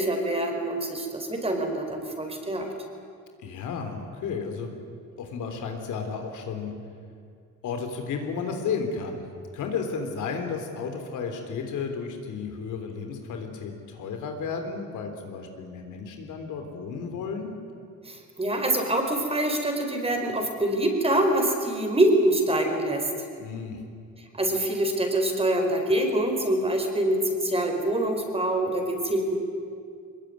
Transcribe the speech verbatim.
werden und sich das Miteinander dann voll stärkt. Ja, okay. Also offenbar scheint es ja da auch schon Orte zu geben, wo man das sehen kann. Könnte es denn sein, dass autofreie Städte durch die höhere Lebensqualität teurer werden, weil zum Beispiel mehr Menschen dann dort wohnen wollen? Ja, also autofreie Städte, die werden oft beliebter, was die Mieten steigen lässt. Hm. Also viele Städte steuern dagegen, zum Beispiel mit sozialem Wohnungsbau oder gezielten